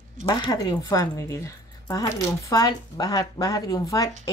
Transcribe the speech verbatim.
vas a triunfar, mi vida. Vas a triunfar, vas a, vas a triunfar.